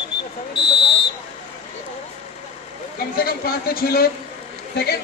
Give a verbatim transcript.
कम से कम पाँच से छह लोग सेकेंड